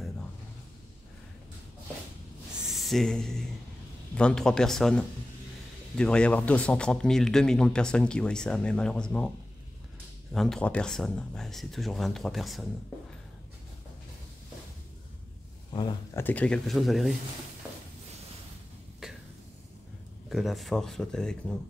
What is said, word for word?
C'est vingt-trois personnes. Il devrait y avoir deux cent trente mille, deux millions de personnes qui voient ça, mais malheureusement, vingt-trois personnes. Ouais, c'est toujours vingt-trois personnes. Voilà. Ah, t'écris quelque chose, Valérie? Que la force soit avec nous.